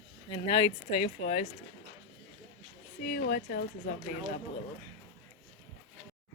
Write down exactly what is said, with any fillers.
And now it's time for us to see what else is available.